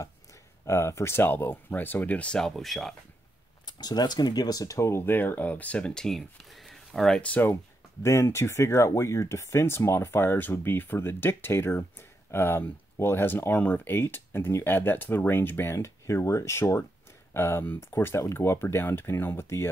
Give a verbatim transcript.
uh, for salvo, right? So we did a salvo shot. So that's going to give us a total there of seventeen. All right, so then to figure out what your defense modifiers would be for the Dictator, um, well, it has an armor of eight, and then you add that to the range band here where it's short. Um, of course, that would go up or down depending on what the uh,